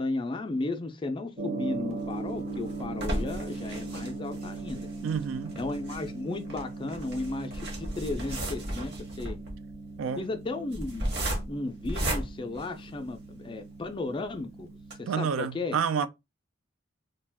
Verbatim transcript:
lá, mesmo você não subindo no farol, porque o farol já, já é mais alto ainda. Uhum. É uma imagem muito bacana, uma imagem tipo de trezentos e sessenta. Você... É. Fiz até um, um vídeo no celular, chama é, panorâmico. Você Panorama. sabe o que é? Ah, uma...